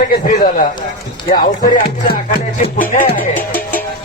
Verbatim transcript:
केसरी झाला. या अवसरी आमच्या आखाड्याची पुण्य आहे.